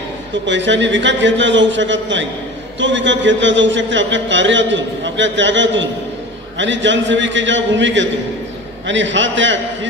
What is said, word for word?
तो पैशांनी विकत घेतला जाऊ शकत नाही. तो विकत घेतला जाऊ शकते आपल्या कार्यातून, आपल्या त्यागातून आणि जनसेविकेच्या भूमिकेतून. आणि हा त्याग ही